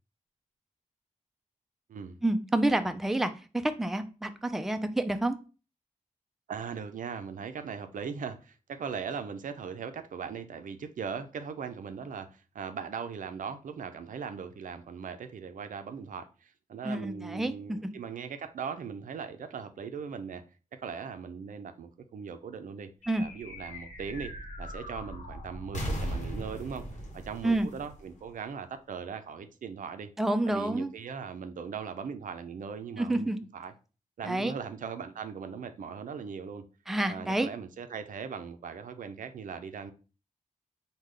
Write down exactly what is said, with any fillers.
Ừm. Ừm, không biết là bạn thấy là cái cách này á, bạn có thể, a, thực hiện được không? À, được nha, mình thấy cách này hợp lý nha. Chắc có lẽ là mình sẽ thử theo cái cách của bạn đi, tại vì trước giờ á, cái thói quen của mình đó là, à, bạ đâu thì làm đó, lúc nào cảm thấy làm được thì làm, còn mệt ấy thì lại quay ra bấm điện thoại. Thành ra là Ừm, đấy. mình khi mà nghe cái cách đó thì mình thấy lại rất là hợp lý đối với mình nè. Chắc có lẽ là mình nên đặt một cái khung giờ cố định luôn đi, Ừm, là ví dụ làm một tiếng đi, là sẽ cho mình khoảng tầm mười phút để mà nghỉ ngơi, đúng không? Và trong mười ừm, phút đó đó, thì mình cố gắng là tách rời ra khỏi cái chiếc điện thoại đi, đúng, tại vì nhiều đúng. khi á là mình tưởng đâu là bấm điện thoại là nghỉ ngơi nhưng mà hông không phải, làm nó Đấy, làm cho cái bản thân của mình nó mệt mỏi hơn rất là nhiều luôn. à, À, chắc có lẽ đấy. mình sẽ thay thế bằng một vài cái thói quen khác như là đi ra